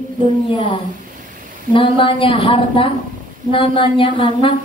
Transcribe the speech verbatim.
dunia. Namanya harta, namanya anak,